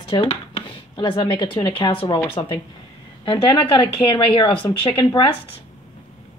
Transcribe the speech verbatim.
too. Unless I make a tuna casserole or something. And then I got a can right here of some chicken breast.